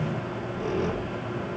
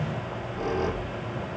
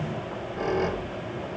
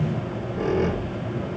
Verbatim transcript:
(no speech)